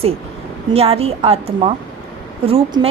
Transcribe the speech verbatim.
से न्यारी आत्मा रूप में